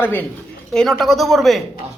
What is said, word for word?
পারবেন। এই নোটটা কত পড়বে?